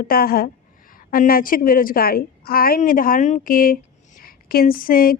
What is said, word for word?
होता है। अनैच्छिक बेरोजगारी आय निर्धारण के किन से